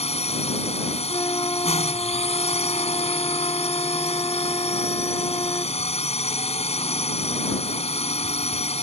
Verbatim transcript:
(no speech)